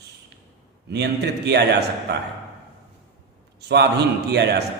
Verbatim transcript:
नियंत्रित किया जा सकता है, स्वाधीन किया जा सकता है।